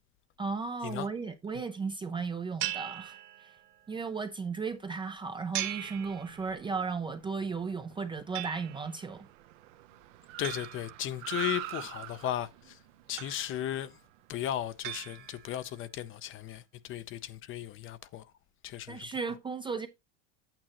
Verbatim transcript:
哦，你呢？我也我也挺喜欢游泳的，因为我颈椎不太好，然后医生跟我说要让我多游泳或者多打羽毛球。对对对，颈椎不好的话，其实不要就是就不要坐在电脑前面，因为对对颈椎有压迫，确实但是是不好。工作就